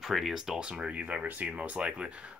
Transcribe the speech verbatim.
prettiest dulcimer you've ever seen, most likely.